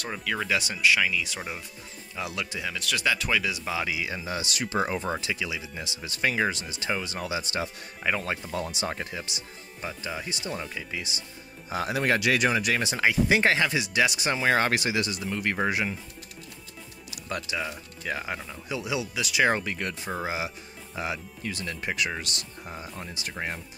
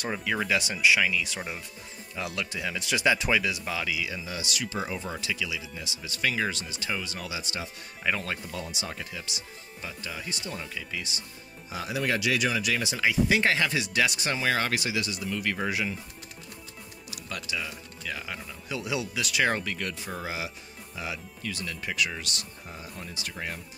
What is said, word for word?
sort of iridescent, shiny sort of uh, look to him. It's just that Toy Biz body and the super over-articulatedness of his fingers and his toes and all that stuff. I don't like the ball and socket hips, but uh, he's still an okay piece. Uh, and then we got J. Jonah Jameson. I think I have his desk somewhere. Obviously, this is the movie version. But, uh, yeah, I don't know. He'll, he'll, this chair will be good for uh, uh, using in pictures uh, on Instagram.